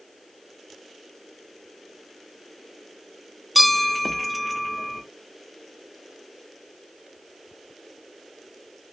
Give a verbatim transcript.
(no speech)